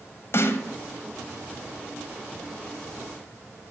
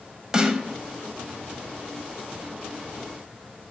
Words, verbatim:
(no speech)